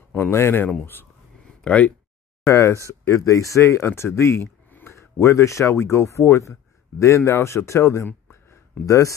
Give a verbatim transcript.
on land animals, right? Pass, if they say unto thee, whither shall we go forth? Then thou shalt tell them, thus